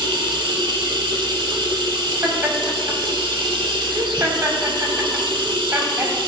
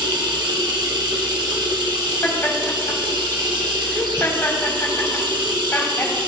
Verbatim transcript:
(no speech)